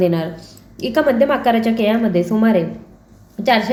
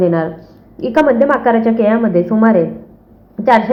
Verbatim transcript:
देणार. एका मध्यम आकाराच्या केळ्यामध्ये सुमारे चारशे